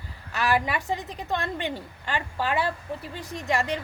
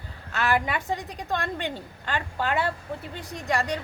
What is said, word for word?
আর nursery থেকে তো আনবেনই, আর পাড়া প্রতিবেশী যাদের